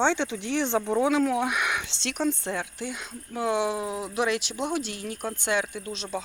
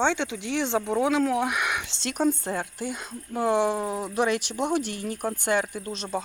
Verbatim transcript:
Давайте тоді заборонимо всі концерти. До речі, благодійні концерти дуже багато.